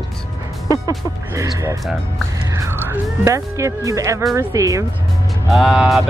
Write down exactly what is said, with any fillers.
Greatest of all time. Best gift you've ever received? Uh,